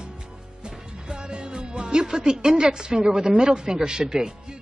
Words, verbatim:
You put the index finger where the middle finger should be.